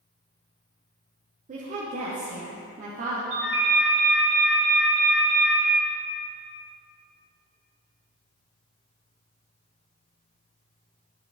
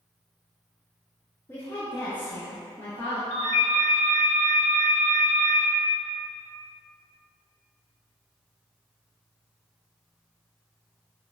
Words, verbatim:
We've had deaths here. My father.